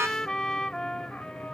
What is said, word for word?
(no speech)